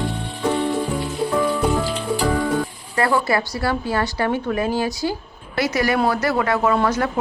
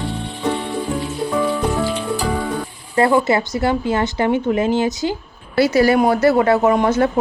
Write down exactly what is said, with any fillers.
দেখো ক্যাপসিকাম পেঁয়াজটা আমি তুলে নিয়েছি। এই তেলের মধ্যে গোটা গরম মশলা